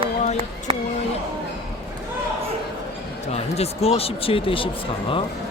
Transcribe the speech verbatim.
좋아요 좋아요. 자 현재 스코어 십칠 대 십사.